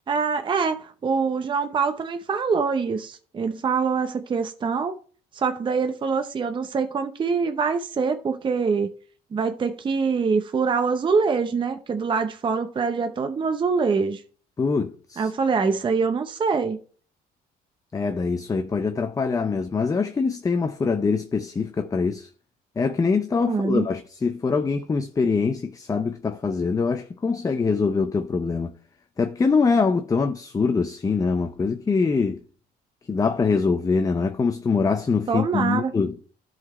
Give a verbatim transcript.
É, é, o João Paulo também falou isso. Ele falou essa questão, só que daí ele falou assim: eu não sei como que vai ser, porque vai ter que furar o azulejo, né? Porque do lado de fora o prédio é todo no azulejo. Aí eu Putz. falei: ah, isso aí eu não sei. É, daí isso aí pode atrapalhar mesmo. Mas eu acho que eles têm uma furadeira específica para isso. É o que nem tu estava falando. Olha, Acho que se for alguém com experiência e que sabe o que está fazendo, eu acho que consegue resolver o teu problema. Até porque não é algo tão absurdo assim, né? É uma coisa que, que dá para resolver, né? Não é como se tu morasse no fim do tomara. mundo